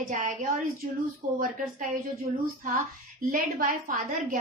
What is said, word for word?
जाया गया और इस जुलूस को, वर्कर्स का ये जो जुलूस था, लेड बाय फादर